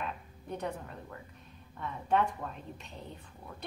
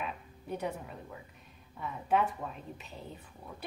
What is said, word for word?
It doesn't really work. Uh, that's why you pay for